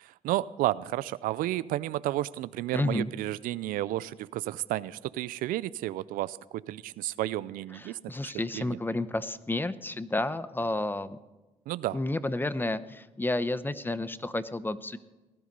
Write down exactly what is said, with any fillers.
Ну, ладно, хорошо. А вы, помимо того, что, например, мое Мгм. перерождение лошадью в Казахстане, что-то еще верите? Вот у вас какое-то личное свое мнение есть на этот Слушайте, счет или если мы нет? говорим про смерть, да, а, Ну да. мне бы, наверное, я я, знаете, наверное, что хотел бы обсудить.